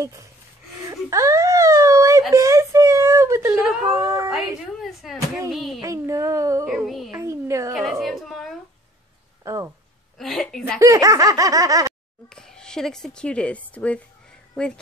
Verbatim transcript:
Oh, I miss him with the Shut little heart. I do miss him. You're I, mean. I know. You're mean. I know. Can I see him tomorrow? Oh. exactly. exactly. She looks the cutest with with